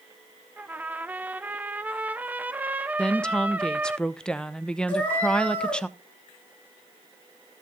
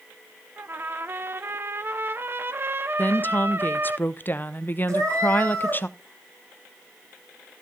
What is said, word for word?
Then Tom Gates broke down and began to cry like a child.